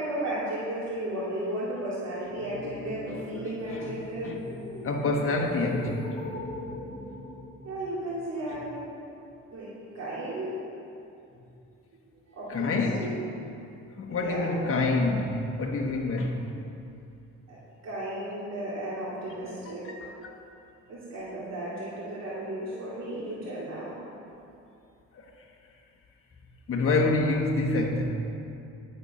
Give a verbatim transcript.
Change actually what they want to personality and change their feeling and change their. A personality and change. Yeah, you can say uh, like kind, optimistic. Kind? What do you Yeah, mean kind? What do you mean by kind uh, and optimistic is kind of the adjective that I will use for me to tell now. But why would you use this adjective?